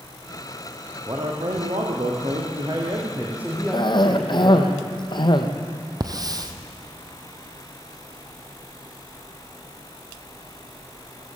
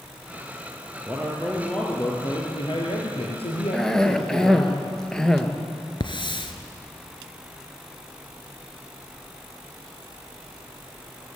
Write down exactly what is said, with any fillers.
What are very multiple claims to high education? So he has